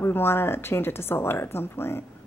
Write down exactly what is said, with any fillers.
We want to change it to saltwater at some point.